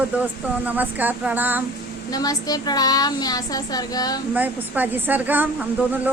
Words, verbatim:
दोस्तों नमस्कार, प्रणाम। नमस्ते, प्रणाम। मैं आशा सरगम। मैं पुष्पा जी सरगम। हम दोनों लोग